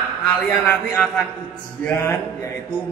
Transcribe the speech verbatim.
Kalian nanti akan ujian yaitu